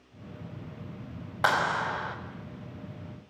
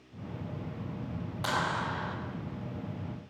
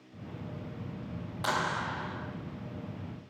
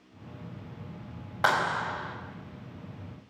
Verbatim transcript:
(no speech)